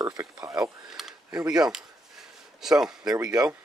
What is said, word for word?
perfect pile. There we go. So, there we go.